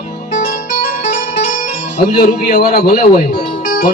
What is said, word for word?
સમજો રૂપિયા વાળા ભલે હોય